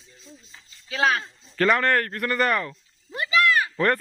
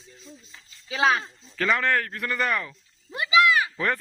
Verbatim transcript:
কেলা কেলাও নেই, পিছনে যাও।